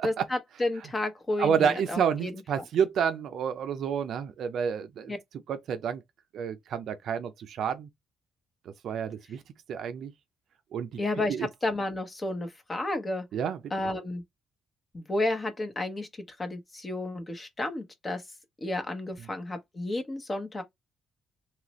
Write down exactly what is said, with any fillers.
Das hat den Tag Aber da ruiniert, ist auf auch nichts jeden Fall. passiert dann o oder so, ne? Äh, weil, äh, Ja. zu Gott sei Dank, äh, kam da keiner zu Schaden. Das war ja das Wichtigste eigentlich. Und die Ja, aber Küche ich habe ist da mal noch so 'ne Frage. Ja, bitte. Ähm, woher hat denn eigentlich die Tradition gestammt, dass ihr Mhm. angefangen habt, jeden Sonntag